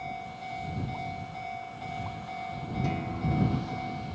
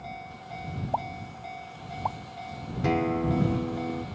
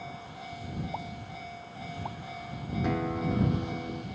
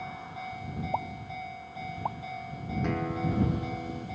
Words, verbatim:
(no speech)